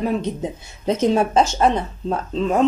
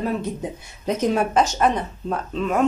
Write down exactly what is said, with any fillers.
تمام جدا، لكن ما بقاش انا